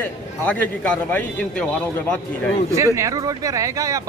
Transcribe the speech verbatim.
आगे की कार्रवाई इन त्योहारों के बाद की जाएगी। सिर्फ नेहरू रोड पे रहेगा या